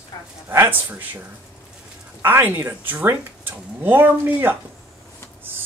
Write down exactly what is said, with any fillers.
That's for sure. I need a drink to warm me up.